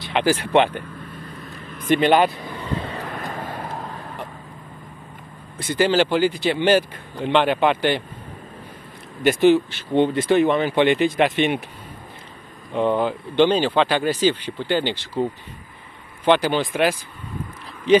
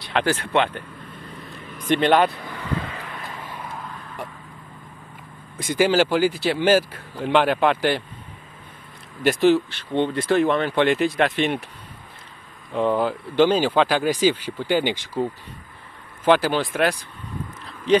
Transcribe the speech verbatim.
छाते se poate. Similar, sistemele politice merg în mare parte destui, cu destui oameni politici, dar fiind uh, domeniul foarte agresiv și puternic și cu foarte mult stres, este